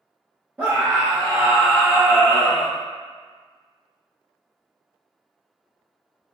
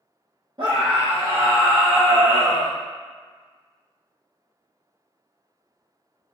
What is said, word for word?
(no speech)